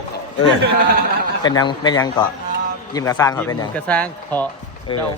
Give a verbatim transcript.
เออเป็นยังเป็นยังเกาะยิ้มกระสร้างเขาเป็นยังกระสร้างเพาะเจ้า